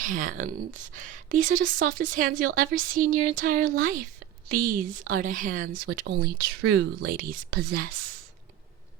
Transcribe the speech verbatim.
hands. These are the softest hands you'll ever see in your entire life. These are the hands which only true ladies possess.